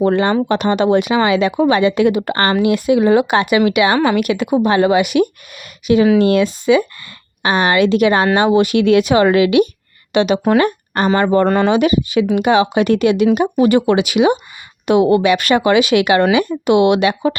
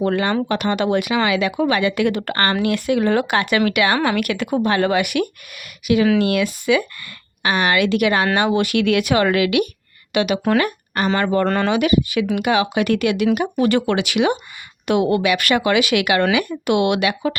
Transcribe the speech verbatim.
বললাম, কথা মতো বলছিলাম। আর দেখো বাজার থেকে দুটো আম নিয়ে এসছে, এগুলো হলো কাঁচা মিঠা আম, আমি খেতে খুব ভালোবাসি, সেই জন্য নিয়ে এসছে। আর এদিকে রান্নাও বসিয়ে দিয়েছে অলরেডি। ততক্ষণে আমার বড় ননদের সেদিনকার অক্ষয় তৃতীয়ার দিনকার পুজো করেছিল, তো ও ব্যবসা করে সেই কারণে। তো দেখো